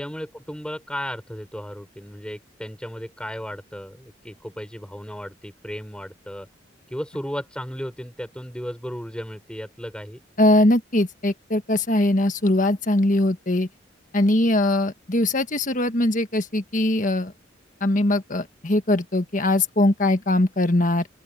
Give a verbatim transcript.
त्यामुळे कुटुंबाला काय अर्थ देतो हा रुटीन? म्हणजे एक त्यांच्यामध्ये काय वाढतं? एक एकोप्याची भावना वाढते, प्रेम वाढतं किंवा सुरुवात चांगली होते आणि त्यातून दिवसभर ऊर्जा मिळते यातलं काही? अ, नक्कीच. एक तर कसं आहे ना, सुरुवात चांगली होते आणि अ, दिवसाची सुरुवात म्हणजे कशी, की अ, आम्ही मग अ, हे करतो, की आज कोण काय काम करणार?